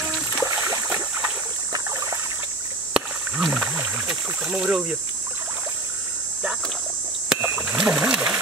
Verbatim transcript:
Cảm ơn rượu việc đã